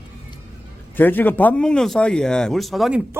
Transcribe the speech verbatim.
제가 지금 밥 먹는 사이에 우리 사장님 또